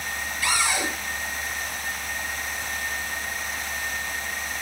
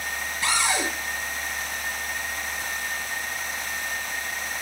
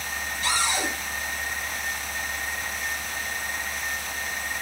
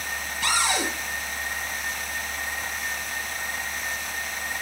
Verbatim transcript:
(no speech)